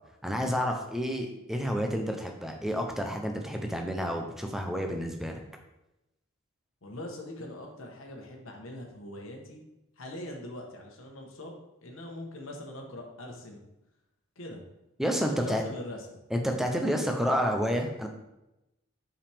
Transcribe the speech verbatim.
انا عايز اعرف ايه ايه الهوايات اللي انت بتحبها، ايه اكتر حاجه انت بتحب تعملها او بتشوفها هوايه بالنسبه لك؟ والله يا صديقي، انا اكتر حاجه بحب اعملها في هواياتي حاليا دلوقتي علشان انا مصاب، ان انا ممكن مثلا اقرا، ارسم كده. يس انت بتع... متجه للرسم. انت بتعتبر يس قراءه هوايه؟